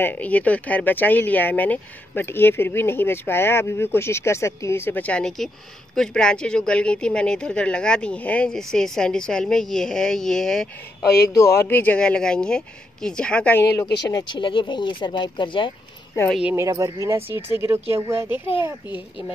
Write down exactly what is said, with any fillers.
ये तो खैर बचा ही लिया है मैंने, बट ये फिर भी नहीं बच पाया। अभी भी कोशिश कर सकती हूँ इसे बचाने की। कुछ ब्रांचें जो गल गई थी मैंने इधर उधर लगा दी हैं, जैसे सैंडी सॉइल में ये है, ये है, और एक दो और भी जगह लगाई हैं कि जहाँ का इन्हें लोकेशन अच्छी लगे वहीं ये सर्वाइव कर जाए। और ये मेरा वर्बीना सीड से ग्रो किया हुआ है, देख रहे हैं आप, ये ये